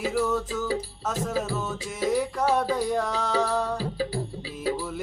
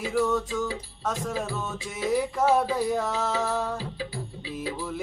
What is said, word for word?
ఈరోజు అసలు రోజే కాదయ్యా నీవు